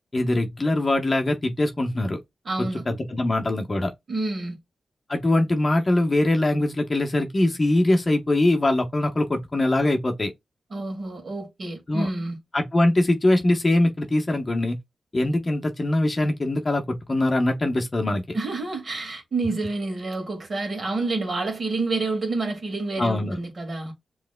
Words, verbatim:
ఇది రెగ్యులర్ వర్డ్‌లాగా తిట్టేసుకుంటున్నారు. కొంచెం అవును. పెద్ద పెద్ద మాటలను కూడా. హ్మ్. అటువంటి మాటలు వేరే లాంగ్వేజ్‌లోకెళ్ళేసరికి సీరియస్ అయిపోయి వాళ్ళు ఒకళ్ళనొకళ్ళు కొట్టుకునేలాగా అయిపోతాయి. ఓహో! ఓకే. సో, హ్మ్. అటువంటి సిట్యుయేషన్‌ని సేమ్ ఇక్కడ తీశారనుకోండి. ఎందుకింత చిన్న విషయానికి ఎందుకలా కొట్టుకున్నారు అన్నట్టు అనిపిస్తది మనకి. నిజమే. నిజమే. ఒక్కొక్కసారి అవునులెండి. వాళ్ళ ఫీలింగ్ వేరే ఉంటుంది. మన ఫీలింగ్ వేరే అవును. ఉంటుంది కదా!